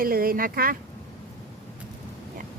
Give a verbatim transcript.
เลยนะคะ